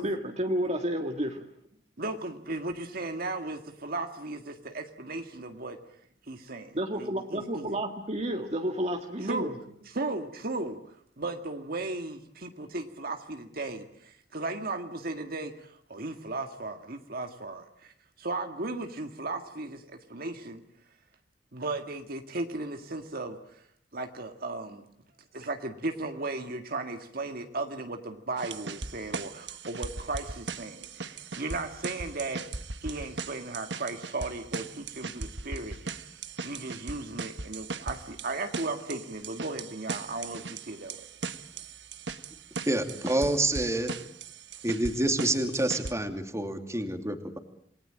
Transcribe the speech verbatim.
different. Tell me what I said was different. No, because what you're saying now is the philosophy is just the explanation of what he's saying. That's what, it, that's what philosophy is. That's what philosophy true, is. True, true. But the way people take philosophy today, because like you know how people say today, oh, he philosopher, he philosopher. So I agree with you. Philosophy is just explanation, but they, they take it in the sense of like a um, it's like a different way you're trying to explain it other than what the Bible is saying or, or what Christ is saying. You're not saying that he ain't explaining how Christ taught it or teach him through the Spirit. You just using it, and I see. I that's the way I'm taking it. But go ahead, Benya. I don't know if you see it that way. Yeah, Paul said, this was him testifying before King Agrippa.